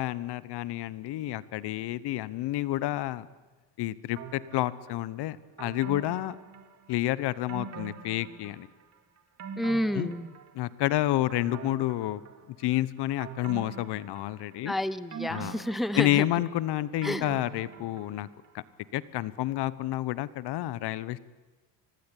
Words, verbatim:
అన్నారు గానియండి, అక్కడేది అన్నీ గూడా ఈ థ్రిఫ్టెడ్ క్లాత్సే ఉండే. అది గూడా క్లియర్‌గా అర్థమవుతుంది ఫేకే అని. హ్మ్. హ్మ్. అక్కడ ఓ రెండు మూడు జీన్స్ కొని అక్కడ మోసపోయినా ఆల్రెడీ. అయ్యా! ఆ! నేనేమనుకున్నా అంటే ఇంకా రేపు నాకు క టికెట్ కన్ఫర్మ్ గాకున్నా గూడా అక్కడ రైల్వే